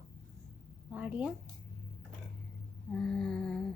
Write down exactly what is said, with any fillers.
Wadia